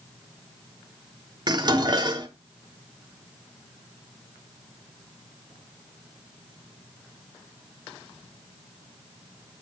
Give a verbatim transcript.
(no speech)